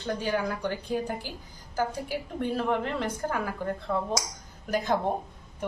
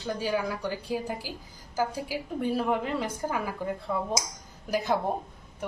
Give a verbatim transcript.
মশলা দিয়ে রান্না করে খেয়ে থাকি, তার থেকে একটু ভিন্নভাবে আমি আজকে রান্না করে খাওয়াবো দেখাবো। তো